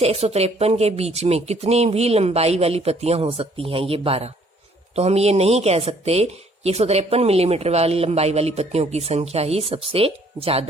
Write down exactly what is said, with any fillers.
से एक सौ तिरपन के बीच में कितनी भी लंबाई वाली पत्तियां हो सकती हैं, ये बारह। तो हम ये नहीं कह सकते कि एक सौ तिरपन मिलीमीटर वाली लंबाई वाली पत्तियों की संख्या ही सबसे ज्यादा